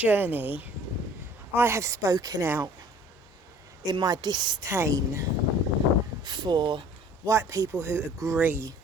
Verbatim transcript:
journey, I have spoken out in my disdain for white people who agree